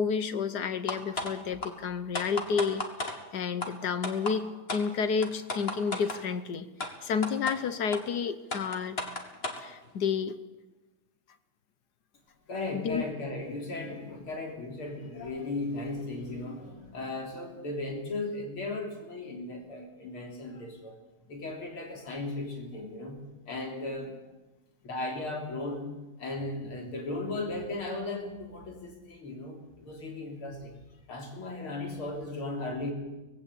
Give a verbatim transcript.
Movie shows idea before they become reality, and the movie encourage thinking differently. Something our society, uh, the Correct, correct, correct. You said correct. You said really nice things. You know, uh, so the ventures. There were so many inve- uh, inventions. This were they kept it like a science fiction thing. You know, and uh, the idea of drone and uh, the drone was back then. I was like, okay, what is this thing? You know, it was really interesting. Rajkumar Hirani saw this drone early